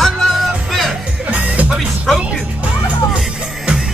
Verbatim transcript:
I love this. Let me stroke it.